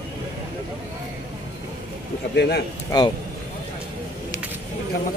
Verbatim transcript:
ขับเรือนะเอา